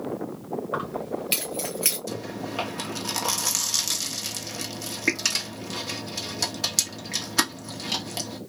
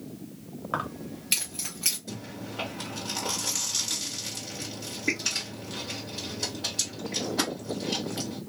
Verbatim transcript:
(no speech)